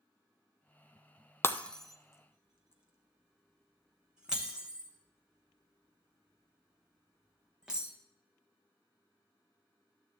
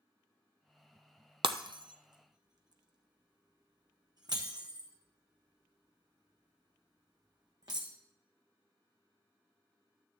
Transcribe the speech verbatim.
(no speech)